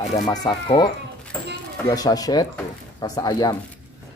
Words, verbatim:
Ada Masako, dua sachet tuh, rasa ayam.